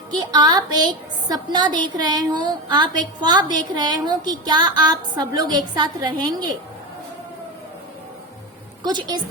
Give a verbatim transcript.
कि आप एक सपना देख रहे हो, आप एक ख्वाब देख रहे हो कि क्या आप सब लोग एक साथ रहेंगे, कुछ इस